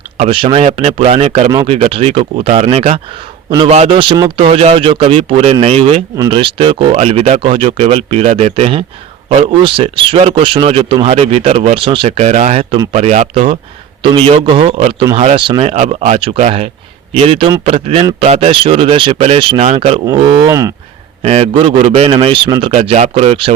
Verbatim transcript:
अब समय है अपने पुराने कर्मों की गठरी को उतारने का। उन वादों से मुक्त हो जाओ जो कभी पूरे नहीं हुए। उन रिश्ते को अलविदा कहो जो केवल पीड़ा देते हैं, और उस स्वर को सुनो जो तुम्हारे भीतर वर्षों से कह रहा है तुम पर्याप्त हो, तुम योग्य हो और तुम्हारा समय अब आ चुका है। यदि तुम प्रतिदिन प्रातः सूर्योदय से पहले स्नान कर ओम गुरु गुरुबे नमः इस मंत्र का जाप करो एक सौ